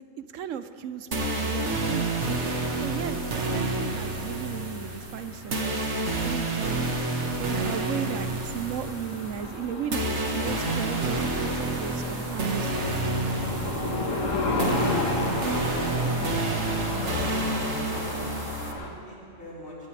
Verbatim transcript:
It kind of kills me. So yes, definitely I really need to find someone in a way that it's not really nice, in a way that it's most pleasant sometimes.